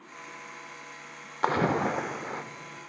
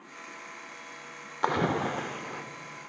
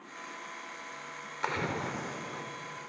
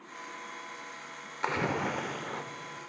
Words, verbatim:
(no speech)